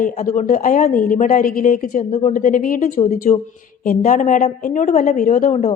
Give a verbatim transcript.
അതുകൊണ്ട് അയാൾ നീലിമയുടെ അരികിലേക്ക് ചെന്നുകൊണ്ട് തന്നെ വീണ്ടും ചോദിച്ചു, എന്താണ് മാഡം, എന്നോട് വല്ല വിരോധമുണ്ടോ?